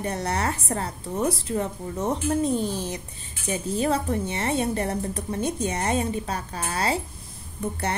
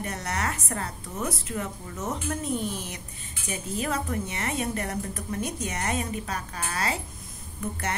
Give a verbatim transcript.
adalah seratus dua puluh menit. Jadi waktunya yang dalam bentuk menit ya yang dipakai, bukan